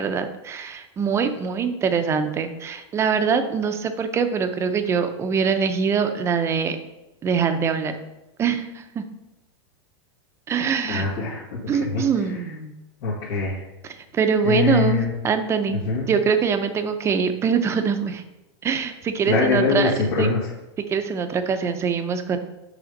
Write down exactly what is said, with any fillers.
¿verdad? Muy, muy interesante. La verdad, no sé por qué, pero creo que yo hubiera elegido la de dejar de hablar. Ah, ya, ok. Ok. Pero bueno, Eh, Anthony, ujú. yo creo que ya me tengo que ir, perdóname. Si quieres en Dale, dale, sin otra, si, problemas. si quieres en otra ocasión seguimos con